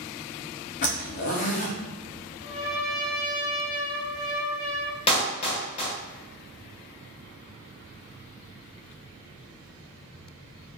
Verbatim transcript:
(no speech)